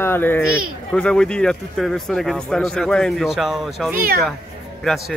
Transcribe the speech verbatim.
Sì. Cosa vuoi dire a tutte le persone che ciao, ti stanno seguendo? Ciao, ciao Luca, grazie.